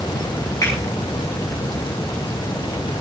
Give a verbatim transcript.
(no speech)